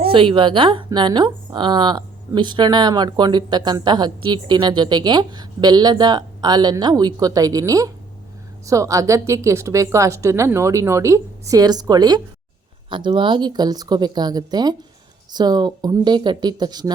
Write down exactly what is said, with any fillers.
So ಇವಾಗ ನಾನು ಮಿಶ್ರಣ ಮಾಡ್ಕೊಂಡಿರ್ತಕ್ಕಂಥ ಅಕ್ಕಿ ಹಿಟ್ಟಿನ ಜೊತೆಗೆ ಬೆಲ್ಲದ ಹಾಲನ್ನು ಉಯ್ಕೋತಾ ಇದ್ದೀನಿ. ಸೊ ಅಗತ್ಯಕ್ಕೆ ಎಷ್ಟು ಬೇಕೋ ಅಷ್ಟನ್ನು ನೋಡಿ ನೋಡಿ ಸೇರಿಸ್ಕೊಳ್ಳಿ, ಹದವಾಗಿ ಕಲಿಸ್ಕೋಬೇಕಾಗತ್ತೆ. ಸೊ ಉಂಡೆ ಕಟ್ಟಿದ ತಕ್ಷಣ